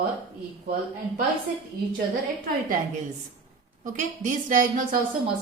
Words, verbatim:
are equal and bisect each other at right angles. Okay, these diagonals also must